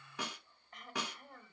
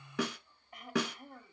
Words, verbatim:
(no speech)